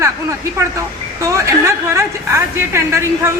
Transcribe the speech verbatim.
લાગુ નથી પડતો તો એમના દ્વારા જ આ જે ટેન્ડરિંગ થયું